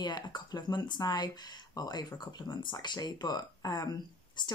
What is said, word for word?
a couple of months now, or over a couple of months actually, but um,